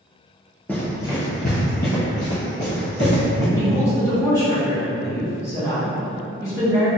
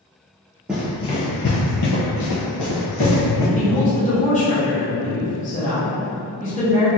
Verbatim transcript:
"He holds the divorce record, I believe," said I. "He's been married